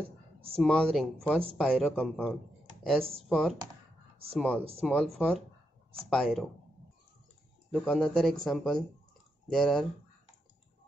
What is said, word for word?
small ring for Spiro compound. S for small, small for Spiro. Look another example. There are